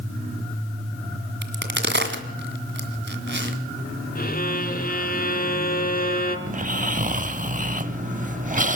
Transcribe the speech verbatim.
(no speech)